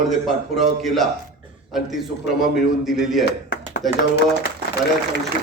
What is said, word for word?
पाठपुरावा केला आणि ती सुप्रमा मिळवून दिलेली आहे. त्याच्यामुळं बऱ्याच अंशी